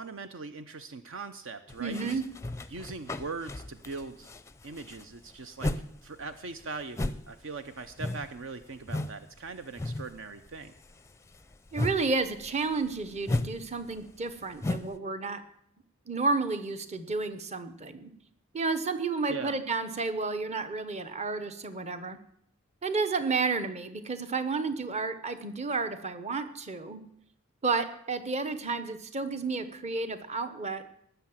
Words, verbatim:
fundamentally interesting concept, right? Mm-hmm. Using words to build images. It's just like, for, at face value, I feel like if I step back and really think about that, it's kind of an extraordinary thing. It really is. It challenges you to do something different than what we're not normally used to doing something. You know, some people might yeah. put it down and say, well, you're not really an artist or whatever. It doesn't matter to me, because if I want to do art, I can do art if I want to. But at the other times, it still gives me a creative outlet